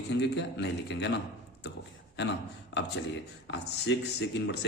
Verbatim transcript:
लिखेंगे क्या, नहीं लिखेंगे ना, तो हो गया है ना। अब चलिए आज सेक सेक इनवर्स